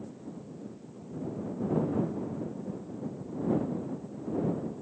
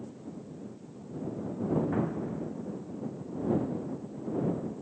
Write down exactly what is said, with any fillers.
(no speech)